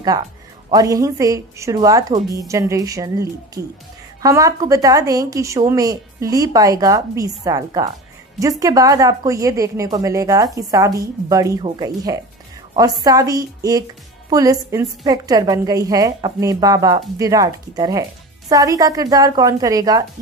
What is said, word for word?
का और यहीं से शुरुआत होगी जनरेशन लीप की। हम आपको बता दें कि शो में लीप आएगा बीस साल का, जिसके बाद आपको ये देखने को मिलेगा कि सावी बड़ी हो गई है और सावी एक पुलिस इंस्पेक्टर बन गई है अपने बाबा विराट की तरह। सावी का किरदार कौन करेगा